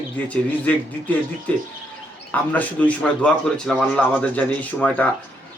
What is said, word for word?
দিয়েছে, রিজেক্ট দিতে দিতে আমরা শুধু ওই সময় দোয়া করেছিলাম, আল্লাহ আমাদের জানি এই সময়টা